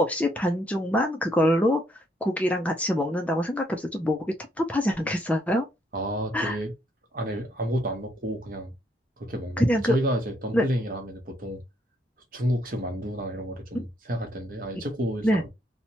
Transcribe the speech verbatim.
없이 반죽만 그걸로 고기랑 같이 먹는다고 생각해보세요. 좀 목이 텁텁하지 않겠어요? 아, 되게 안에 아무것도 안 넣고 그냥 그렇게 먹는 거죠. 그냥 그, 저희가 이제 네, 덤플링이라 하면 보통 중국식 만두나 이런 거를 음, 좀 생각할 텐데, 아니, 체코 네. 사람